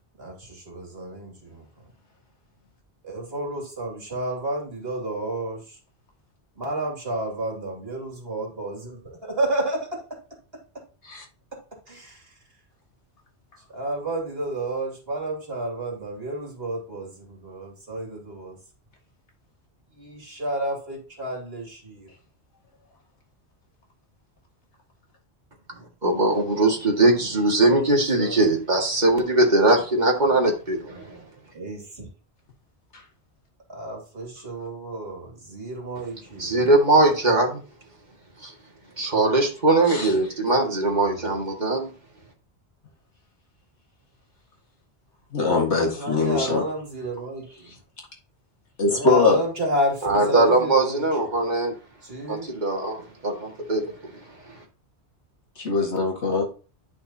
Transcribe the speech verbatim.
نقششو بزنه اینجوری میکنه. عرفان رستمی شهروندی داداش؟ منم شهروندم، یه روز باهات بازی شهروندی داداش؟ منم شهروندم، یه روز باهات بازی میکنم، ساید تو باز. ای شرف کل شیر. بابا اون روز تو دک زوزه میکشیدی که بسته بودی به درخت که نکننت بیرون. ایسی عفشو بابا، زیر مایکی زیر مایکم چالش تو نمیگرفتی؟ من زیر مایکم بودم. دارم بد نمیشم زیر مایکی. اسپا اردلان بازی نمیکنه؟ چی؟ آتیلا دارم پده کی بازی نمیکنه؟